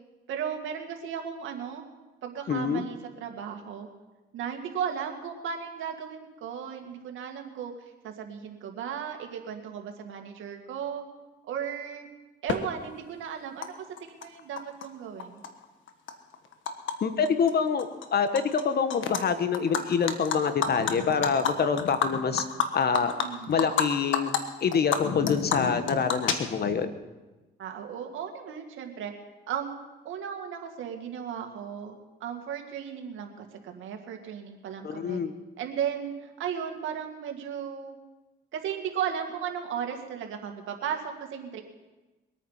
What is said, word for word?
Pero meron kasi akong ano, Mhm. pagkakamali sa trabaho na hindi ko alam kung paano yung gagawin ko. Hindi ko na alam kung sasabihin ko ba, ikukuwento ko ba sa manager ko, or ewan, hindi ko na alam. Ano ba sa tingin mo yung dapat kong gawin? Hmm, puwede ko bang, ah, puwede ka pa bang magbahagi ng iba't ilan pang mga detalye para magkaroon pa ako ng mas, ah, malaking ideya tungkol dun sa nararanasan mo ngayon? Ah, oo, oo naman siyempre. Um, unang-una kasi ginawa ko, um, for training lang kasi kami, for training pa lang kami. Hmm, And then ayun, parang medyo kasi hindi ko alam kung anong oras talaga kami papasok kasi yung